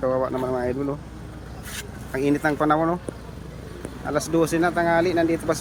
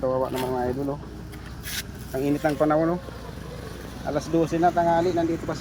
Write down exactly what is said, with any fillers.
Kawawa naman mga idol, oh. Ang init ng panahon, oh. alas dose na tanghali, nandito pa